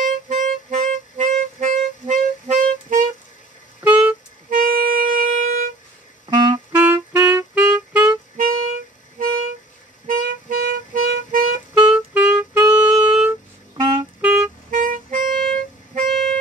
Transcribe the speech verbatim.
(no speech)